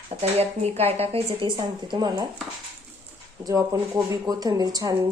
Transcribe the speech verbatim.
आता यात मी काय टाकायचं ते सांगते तुम्हाला. जो आपण कोबी कोथिंबीर छान